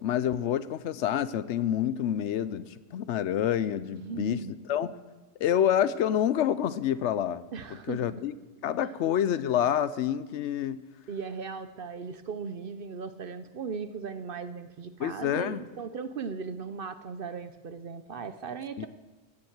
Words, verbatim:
Mas eu vou te confessar, assim, eu tenho muito medo de tipo, aranha, de bichos. Então, eu acho que eu nunca vou conseguir ir pra lá, porque eu já vi cada coisa de lá, assim, que. E é real, tá? Eles convivem, os australianos convivem com os animais dentro de Pois casa e eles é. estão tranquilos, eles não matam as aranhas, por exemplo. Ah, essa aranha aqui